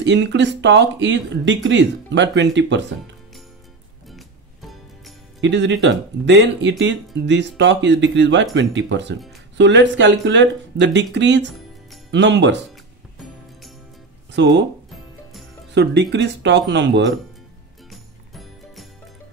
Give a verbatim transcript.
increased stock is decreased by twenty percent. It is written, then it is the stock is decreased by twenty percent. So let's calculate the decrease numbers. So, so decreased stock number